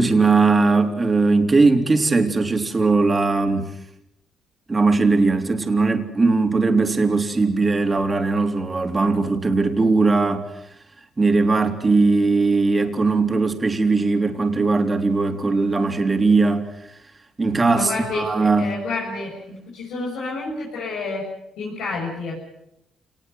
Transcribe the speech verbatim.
Scusi, ma eh, in che, in che senso c'è solo la, la macelleria? Nel senso non, è- non potrebbe essere possibile lavorare, non lo so, al banco frutta e verdura, nei reparti, ecco, non proprio specifici per quanto riguarda tipo, ecco, la macelleria, in Ma cassa. guardi, eh, guardi, ci sono solamente tre incarichi